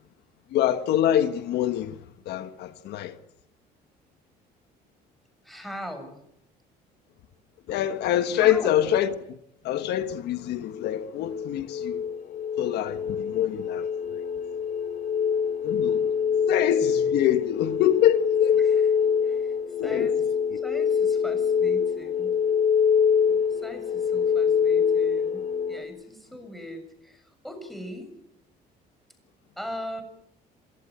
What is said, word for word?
You are taller in the morning than at night. How? I, I was trying to I was How? trying to I was trying to reason it like what makes you taller in the morning than at night? I don't know. Science is weird though. Science Science is weird. science is fascinating. Science is so fascinating. Yeah, it is so weird. Okay. Um